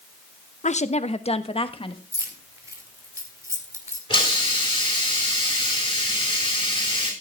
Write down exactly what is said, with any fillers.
I should never have done for that kind of...